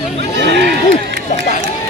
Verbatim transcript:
Saktan.